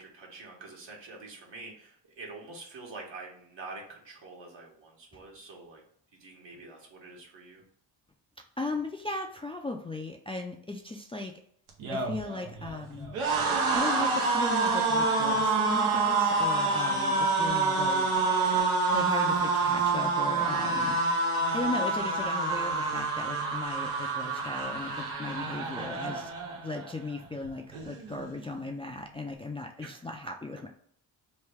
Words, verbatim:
you're touching on, because essentially, at least for me, it almost feels like I'm not in control as I once was. So, like, do you think maybe that's what it is for you? Um, yeah, probably. And it's just like I Yo. feel like um I don't like the feeling of like regressing, I guess, or um the feeling of like like having to like catch up or um I don't know, it's like it's like I'm aware of the fact that like my like lifestyle and like my behavior has led to me feeling like like garbage on my mat and like I'm not I'm just not happy with my